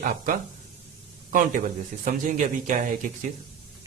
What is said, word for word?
आपका countable basis. समझेंगे अभी क्या है एक एक चीज।